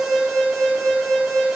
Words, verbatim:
(no speech)